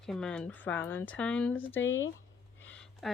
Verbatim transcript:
Pokemon Valentine's Day.